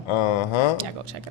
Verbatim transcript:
Uh-huh. Yeah, go check it out.